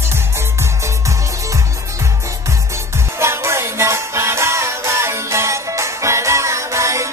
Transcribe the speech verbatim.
(no speech)